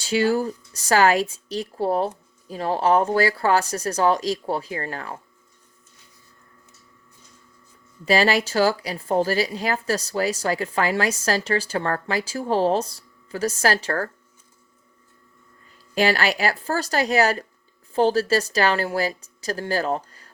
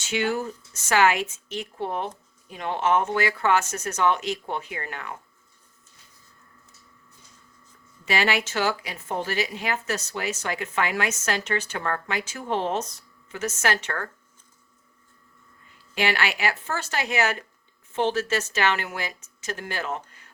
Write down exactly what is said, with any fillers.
two sides equal, you know, all the way across. This is all equal here now. Then I took and folded it in half this way so I could find my centers to mark my two holes for the center. And I, at first I had folded this down and went to the middle,